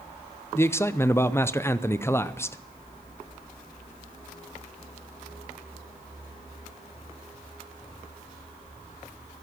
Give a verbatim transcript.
The excitement about Master Anthony collapsed.